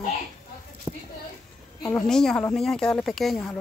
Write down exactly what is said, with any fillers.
A los niños, a los niños hay que darle pequeños. A los